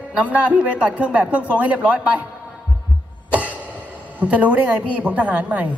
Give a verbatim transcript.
นำหน้าพี่ไปตัดเครื่องแบบเครื่องทรงให้เรียบร้อยไปผมจะรู้ได้ไงพี่ผมทหารใหม่